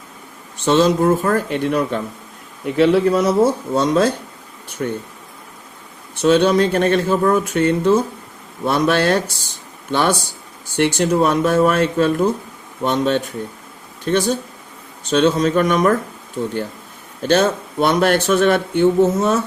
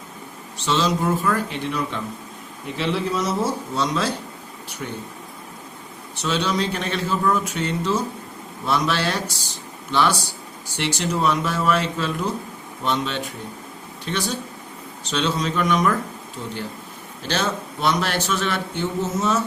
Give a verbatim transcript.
ছজন পুৰুষৰ এদিনৰ কাম ইকুৱেল টু কিমান হ'ব one by three সো এটো আমি কেনেকৈ লিখিব পাৰো three into one by x plus six into one by y equal to one by three ঠিক আছে সো এটো সমীকৰণ নম্বৰ two দিয়া এটা one by x ৰ জায়গাত u বহুৱা